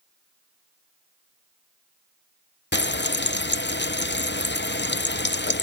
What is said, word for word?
(no speech)